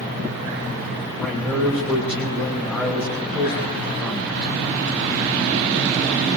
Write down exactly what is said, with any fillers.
My nerves were tingling. I was completely numb.